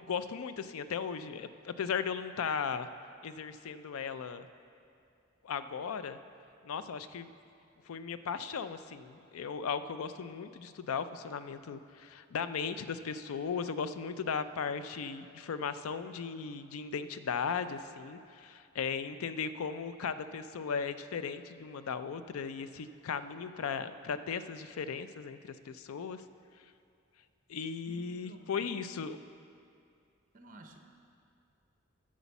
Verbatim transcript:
gosto muito, assim, até hoje. Apesar de eu não estar exercendo ela agora, nossa, eu acho que foi minha paixão, assim. Eu, algo que eu gosto muito de estudar, o funcionamento da mente das pessoas. Eu gosto muito da parte de formação de, de identidade, assim. É, entender como cada pessoa é diferente de uma da outra e esse caminho para ter essas diferenças entre as pessoas. E foi isso. Eu não acho.